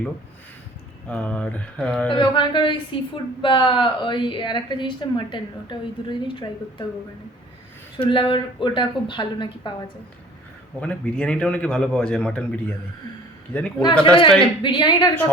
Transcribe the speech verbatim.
আর তবে ওখানকার ওই সি ফুড বা ওই আর একটা জিনিসটা মাটন, ওটা ওই দুটো জিনিস ট্রাই করতে হবে ওখানে। শুনলাম ওটা খুব ভালো নাকি পাওয়া যায় ওখানে। বিরিয়ানিটাও নাকি ভালো পাওয়া যায়, মাটন বিরিয়ানি। কি জানি কলকাতা স্টাইল বিরিয়ানিটার